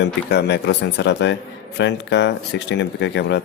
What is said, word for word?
M P का macro sensor आता है। फ्रंट का सिक्सटीन एम पी का कैमरा